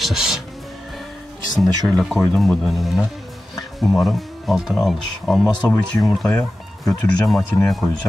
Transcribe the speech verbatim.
İkisini de şöyle koydum bu dönümüne. Umarım altına alır. Almazsa bu iki yumurtayı götüreceğim, makineye koyacağım.